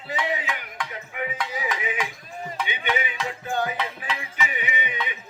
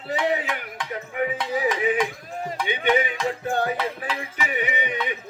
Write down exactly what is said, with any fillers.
கண்மணியே நீ தேடிப்பட்டா என்னை விட்டு